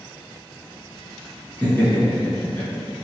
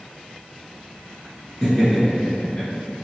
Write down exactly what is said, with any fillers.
(no speech)